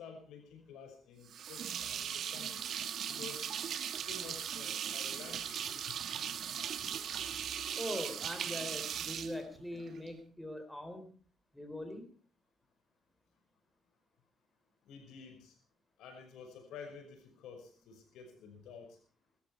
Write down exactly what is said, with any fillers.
start making class in so Oh, I'm jealous. Did you actually make your own Rivoli? We did, and it was surprisingly difficult to get the doubt